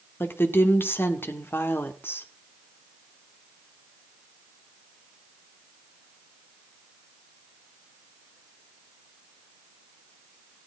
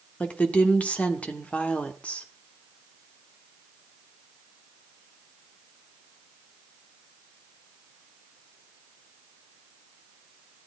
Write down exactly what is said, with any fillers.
like the dim scent in violets.